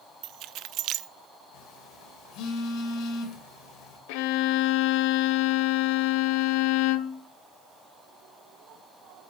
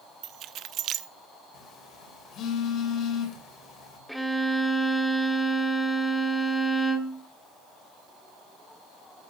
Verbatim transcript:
(no speech)